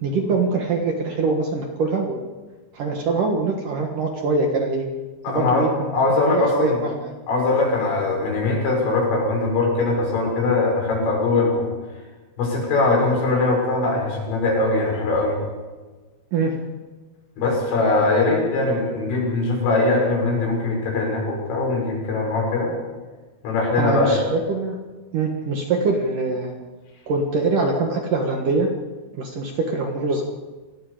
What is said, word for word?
نجيب بقى ممكن حاجة كده حلوة مثلا ناكلها، وحاجة نشربها، ونطلع هناك نقعد شوية كده إيه. انا برضه إيه عاو- عاوز اقول لك نعيش شوية اصلا، بقى. عاوز اقول لك انا من يومين كده اتفرجت على بنت بورك كده تصور كده، دخلت على جوجل وبصيت كده على كام صورة ليها وبتاع، لا هي شكلها رايق أوي يعني، حلو أوي. أمم. بس فيا ريت يعني نجيب نشوف بقى أي أكل من دي ممكن يتاكل هناك وبتاع، ونجيب كده نقعد كده نروح لنا أنا بقى مش إيه. فاكر. أمم. مش فاكر. آه، كنت قاري على كام أكلة هولندية، بس مش فاكر هم إيه بالظبط.